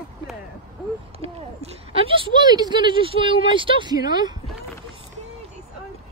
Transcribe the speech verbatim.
I'm just worried he's going to destroy all my stuff, you know?